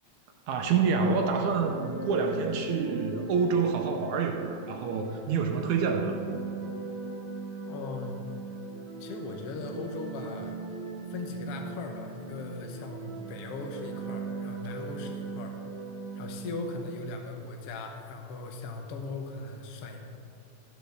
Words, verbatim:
啊，兄弟啊，我打算过两天去欧洲好好玩一玩儿，然后你有什么推荐的吗？嗯，其实我觉得欧洲吧，分几个大块儿吧，一个像北欧是一块儿，然后南欧是一块儿，然后西欧可能有两个国家，然后像东欧可能算一个。